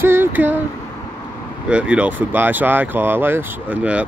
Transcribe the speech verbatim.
Tuka. Uh, you know, for my cycle, I list, and uh,